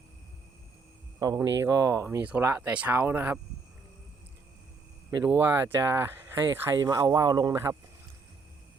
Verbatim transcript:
ก็พรุ่งนี้ก็มีธุระแต่เช้านะครับไม่รู้ว่าจะให้ใครมาเอาว่าวลงนะครับ